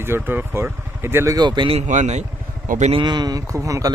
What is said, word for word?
ৰিজৰ্টৰ ঘৰ এতিয়ালৈকে অপেনিং হোৱা নাই অপেনিং খুব সোনকালে